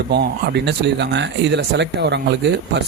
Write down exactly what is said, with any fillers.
இருக்கும் அப்படின்னு சொல்லியிருக்காங்க. இதில் செலக்ட் ஆகிறவங்களுக்கு பர்ஸ்